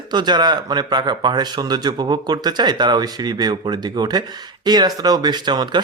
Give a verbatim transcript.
তো যারা মানে পাহাড়ের সৌন্দর্য উপভোগ করতে চায় তারা ওই সিঁড়ি বেয়ে উপরের দিকে ওঠে। এই রাস্তাটাও বেশ চমৎকার।